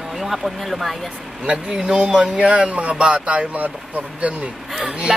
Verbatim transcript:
Yung hapon niya lumayas eh. Nag-inuman yan, mga bata, yung mga doktor dyan eh.